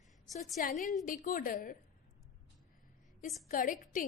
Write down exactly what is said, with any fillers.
So channel decoder is correcting